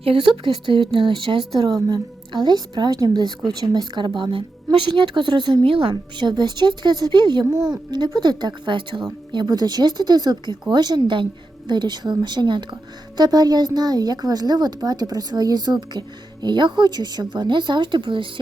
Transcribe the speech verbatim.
як зубки стають не лише здоровими, але й справжніми блискучими скарбами. Мишенятко зрозуміло, що без чистки зубів йому не буде так весело. Я буду чистити зубки кожен день, вирішило мишенятко. Тепер я знаю, як важливо дбати про свої зубки, і я хочу, щоб вони завжди були